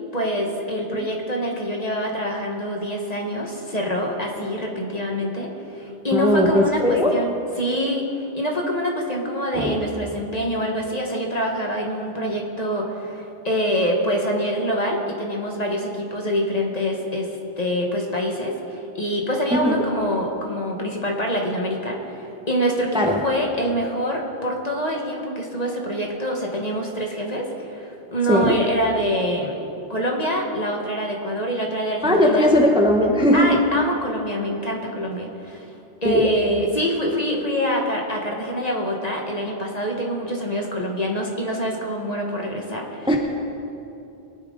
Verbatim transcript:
Pues el proyecto en el que yo llevaba trabajando diez años cerró así repentinamente y no fue Mm, como ¿en una serio? cuestión, sí, y no fue como una cuestión como de nuestro desempeño o algo así, o sea, yo trabajaba en un proyecto eh, pues a nivel global y teníamos varios equipos de diferentes este, pues países y pues había uno Ujú. como, como principal para Latinoamérica y nuestro equipo Claro, fue el mejor por todo el tiempo que estuvo ese proyecto, o sea, teníamos tres jefes, uno sí. e- era de Colombia, la otra era de Ecuador y la otra era de Ah, yo también soy Argentina. de Colombia. Ay, amo Colombia, me encanta Colombia. Sí. Eh, sí, fui, fui, fui a, Car- a Cartagena y a Bogotá el año pasado y tengo muchos amigos colombianos y no sabes cómo muero por regresar.